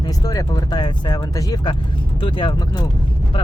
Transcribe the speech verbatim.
історія, повертається вантажівка. Тут я вмикнув